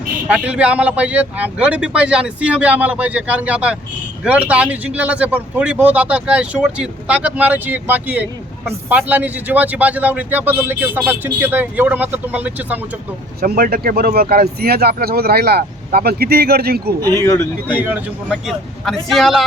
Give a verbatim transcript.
पाटील बी आम्हाला पाहिजेत, गड बी पाहिजे आणि सिंह बी आम्हाला पाहिजे. कारण की आता गड तर आम्ही जिंकलेलाच आहे, पण थोडी बहुत आता काय शेवटची ताकद मारायची एक बाकी आहे. पण पाटलांनी जी जीवाची बाजी लावली त्याबद्दल देखील समाज चिंतित आहे, एवढं मात्र तुम्हाला निश्चित सांगू शकतो. शंभर टक्के बरोबर. कारण सिंह जर आपल्यासोबत राहिला तर आपण कितीही गड जिंकू, कितीही गड जिंकू नक्कीच. आणि सिंहाला